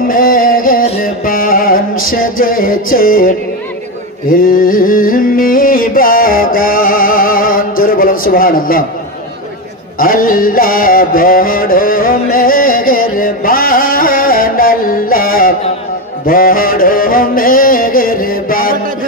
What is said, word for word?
मेहरबान सजेছে ইলমি বাগান জোরে বলুন সুবহানাল্লাহ। আল্লাহ বড় মেহরবান, আল্লাহ বড় মেহরবান।